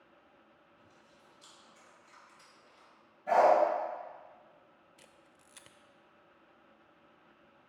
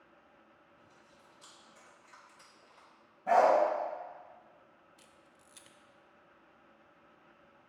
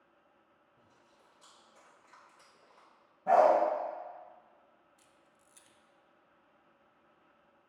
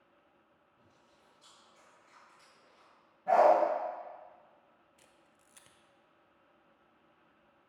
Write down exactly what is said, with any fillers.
(no speech)